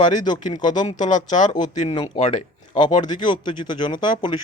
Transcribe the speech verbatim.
পারি দক্ষিণ কদমতলা চার ও তিন নং ওয়ার্ডে। অপরদিকে উত্তেজিত জনতা পুলিশ